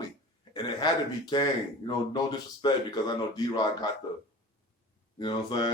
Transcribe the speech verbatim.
And it had to be Kane. You know, no disrespect, because I know D-Rod got the, you know what I'm saying?